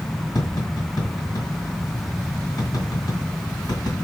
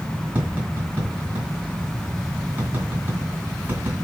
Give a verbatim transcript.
(no speech)